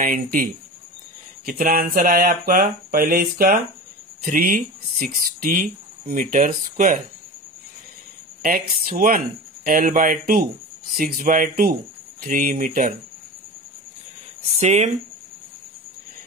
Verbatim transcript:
Ninety. कितना answer आया आपका पहले इसका three sixty metre square. X one L by two six by two three metre. Same